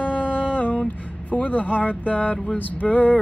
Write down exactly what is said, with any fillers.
For the heart that was burned.